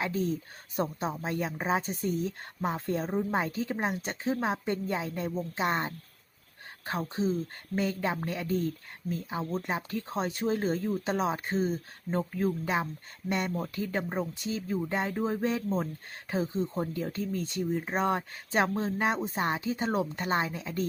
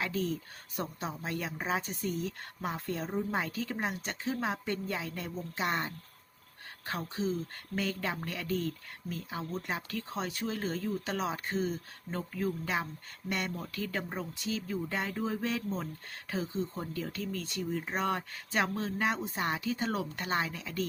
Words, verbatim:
อดีตส่งต่อมายังราชสีห์มาเฟียรุ่นใหม่ที่กำลังจะขึ้นมาเป็นใหญ่ในวงการเขาคือเมฆดำในอดีตมีอาวุธลับที่คอยช่วยเหลืออยู่ตลอดคือนกยุงดำแม่มดที่ดำรงชีพอยู่ได้ด้วยเวทมนต์เธอคือคนเดียวที่มีชีวิตรอดจากเมืองนาคอุษาที่ถล่มทลายในอดีต